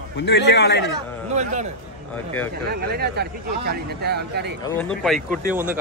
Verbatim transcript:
okay okay അതൊന്നും പൈക്കുട്ടിയും ഒന്ന്